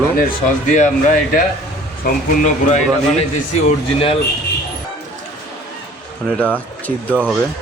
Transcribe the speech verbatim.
ধানের সস দিয়ে আমরা এটা সম্পূর্ণ গুঁড়া বানাইতেছি অরিজিনাল। এটা চিট দেওয়া হবে।